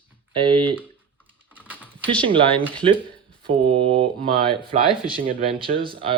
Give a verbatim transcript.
a fishing line clip for my fly fishing adventures. I